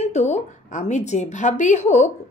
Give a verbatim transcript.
কিন্তু আমি যেভাবেই হোক